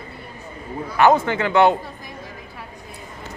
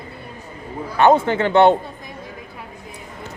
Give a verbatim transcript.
I was thinking about